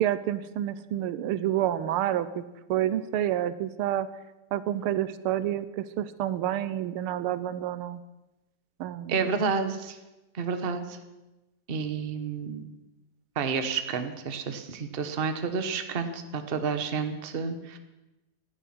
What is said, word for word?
que há tempos também se me jogou ao mar, ou o que é que foi, não sei, às vezes há, há com cada história que as pessoas estão bem e de nada abandonam. Ah, É verdade, é verdade. E, pá, e é chocante, esta situação é toda chocante, está toda a gente